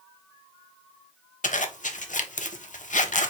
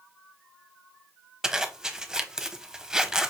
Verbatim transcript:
(no speech)